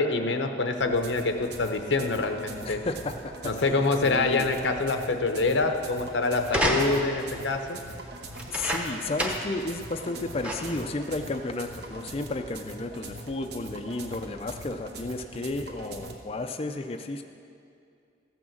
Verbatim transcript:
y menos con esa comida que tú estás diciendo realmente. No sé cómo será ya en el caso de las petroleras, cómo estará la salud en este caso. Sí, sabes que es bastante parecido, siempre hay campeonatos, ¿no? Siempre hay campeonatos de fútbol, de indoor, de básquet, o sea, tienes que, o, o haces ejercicio